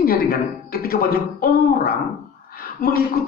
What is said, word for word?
Jadi kan ketika banyak orang mengikuti